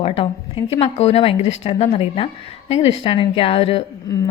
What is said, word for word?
കേട്ടോ. എനിക്ക് മക്കോവിനെ ഭയങ്കര ഇഷ്ടമാണ്, എന്താണെന്നറിയില്ല, ഭയങ്കര ഇഷ്ടമാണ് എനിക്ക് ആ ഒരു